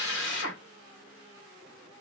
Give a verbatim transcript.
(no speech)